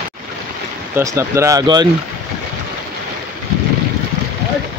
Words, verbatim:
Ito Snapdragon.